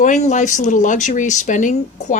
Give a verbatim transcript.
enjoying life's little luxuries, spending quiet